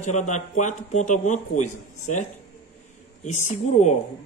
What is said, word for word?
ela dá quatro pontos alguma coisa, certo? E segurou, ó.